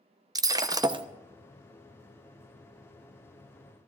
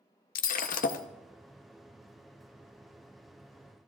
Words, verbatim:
(no speech)